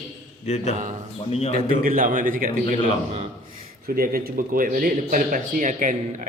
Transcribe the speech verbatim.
Dia dah ha, maknanya dah tenggelam ada cakap tenggelam. Ha. So dia akan cuba korek balik, lepas-lepas ni akan